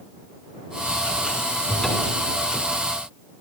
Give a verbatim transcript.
(no speech)